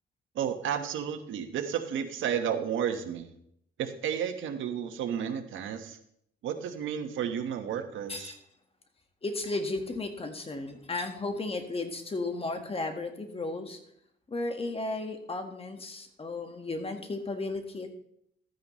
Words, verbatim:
Oh, absolutely. That's the flip side that worries me. If A I can do so many tasks, what does it mean for human workers? It's legitimate concern. I'm hoping it leads to more collaborative roles where A I augments um, human capability.